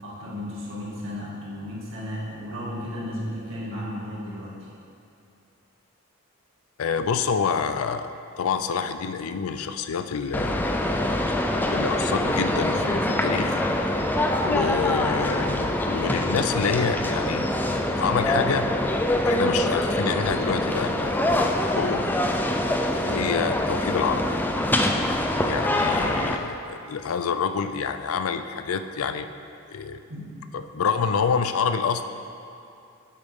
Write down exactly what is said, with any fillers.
أكتر من تسعمية سنة أو تمنمية سنة، ورغم كده الناس بتتكلم عنه لغاية دلوقتي. آه، بص هو طبعا صلاح الدين الايوبي من الشخصيات اللي اللي اثرت جدا في التاريخ، ومن الناس اللي هي يعني عمل حاجه احنا مش عارفين نعملها دلوقتي بقى، هي توحيد العرب. يعني هذا الرجل يعني عمل حاجات يعني آه، برغم ان هو مش عربي الاصل